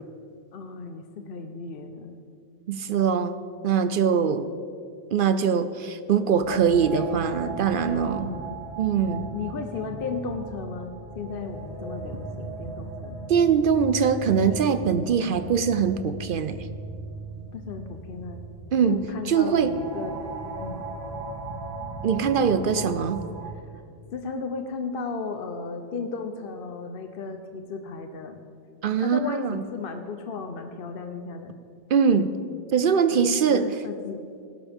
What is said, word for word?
是哦，那就那就如果可以的话，当然哦，嗯。你会喜欢电动车吗？现在我们这么流行电动车。电动车可能在本地还不是很普遍诶。不是很普遍啊。嗯，就会。你看到有个什么？时常都会看到呃电动车哦，那个 T 字牌的，它的外形是蛮不错，蛮漂亮一下的。嗯，可是问题是，